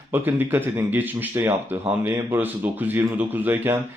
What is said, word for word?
Bakın dikkat edin geçmişte yaptığı hamleye. Burası dokuz yirmi dokuzdayken